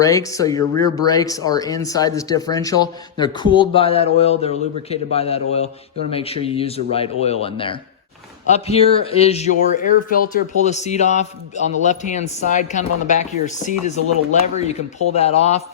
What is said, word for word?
brakes, so your rear brakes are inside this differential. They're cooled by that oil, they're lubricated by that oil. You want to make sure you use the right oil in there. Up here is your air filter. Pull the seat off. On the left hand side, kind of on the back of your seat, is a little lever. You can pull that off.